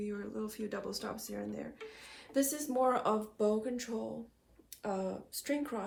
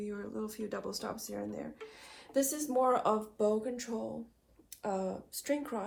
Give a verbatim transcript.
your little few double stops here and there. This is more of bow control, uh, string cross.